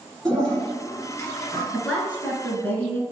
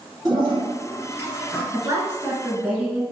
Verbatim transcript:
One step to getting